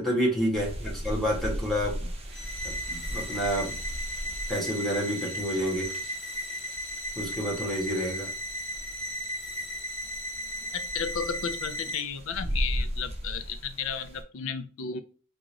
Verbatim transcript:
तभी ठीक है, एक साल बाद तक थोड़ा अपना पैसे वगैरह भी इकट्ठे हो जाएंगे, तो उसके बाद थोड़ा इजी रहेगा। तेरे को अगर कुछ वैसे चाहिए होगा ना कि मतलब जैसे तेरा मतलब तूने तू